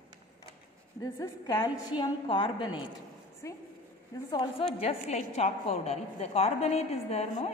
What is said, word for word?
This is calcium carbonate. See, this is also just like chalk powder. If the carbonate is there, no,